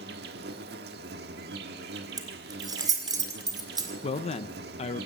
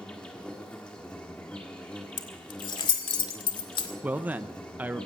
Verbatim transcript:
Well then, I